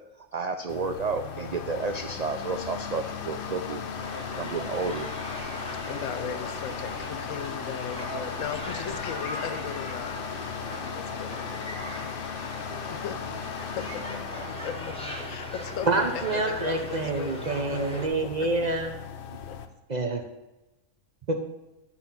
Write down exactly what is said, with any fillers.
I have to work out and get that exercise, or else I'll start to feel filthy. I'm getting older. I'm about ready to start that cocaine diet. No, I'm just kidding. I ain't really not. That's good. I smell like that every day. Yeah. Yeah.